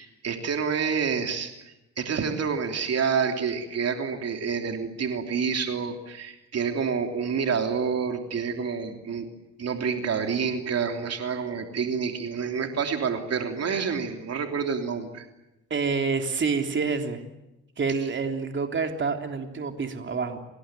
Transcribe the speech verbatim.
Este no es, este centro comercial que queda como que en el último piso, tiene como un mirador, tiene como un, no brinca brinca, una zona como de picnic y un, un espacio para los perros. No es ese mismo, no recuerdo el nombre. Eh, sí, sí es ese. Que el, el go-kart está en el último piso, abajo.